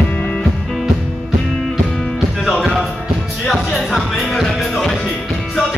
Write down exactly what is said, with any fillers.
这首歌需要现场每一个人跟着我一起。